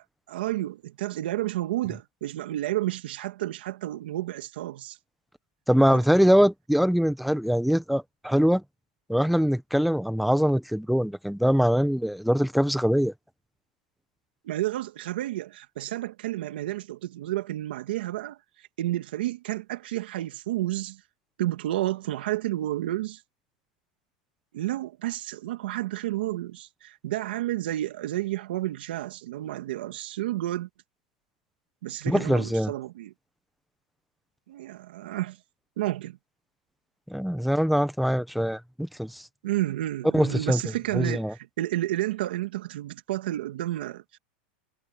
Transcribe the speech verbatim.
ايوه التابس اللعيبه مش موجوده، مش اللعيبه مش مش حتى مش حتى ربع ستارز. طب ما بيتهيألي دوت دي ارجيومنت حلو يعني، دي حلوه لو احنا بنتكلم عن عظمه ليبرون، لكن ده معناه ان اداره الكافز غبيه. ما هي غبيه، بس انا بتكلم ما ده مش نقطتي، النقطه بقى في بعديها بقى ان الفريق كان اكشلي هيفوز ببطولات في مرحله الوريورز لو بس واجهوا حد غير الوريورز. ده عامل زي زي حوار الشاس اللي هم they are so good بس بطلرز يعني ممكن زي ما انت عملت معايا شويه بطلرز. بس الفكره ان اللي انت اللي انت كنت بتبطل قدام